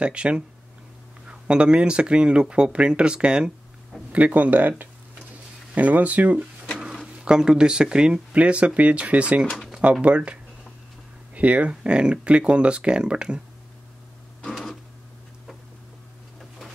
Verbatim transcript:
section. On the main screen, look for printer scan. Click on that, and once you come to this screen, place a page facing upward here and click on the scan button.